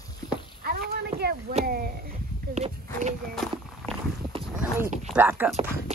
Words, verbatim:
I don't want to get wet because it's freezing. Let me back up.